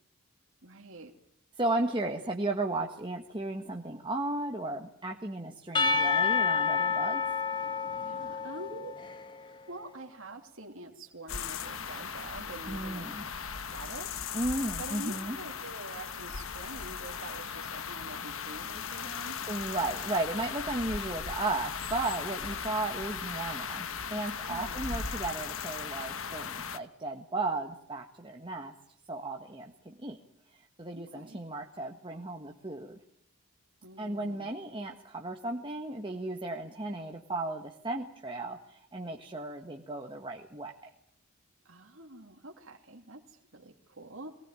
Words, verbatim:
Right. So I'm curious, have you ever watched ants carrying something odd or acting in a strange way around other bugs? Yeah. Um, well, I have seen ants swarming over a dead bug and moving in Mm. a scatter, Mm, but I never mhm. thought they were acting strange or if that was just like normal behavior for them. Right, right. It might look unusual to us, but what you saw is normal. Ants often work together to carry large things like dead bugs back to their nest so all the ants can eat. So they do some Right. teamwork to bring home the food. And when Mm. many ants cover something, they use their antennae to follow the scent trail and make sure they go the right way. Oh, okay. That's really cool.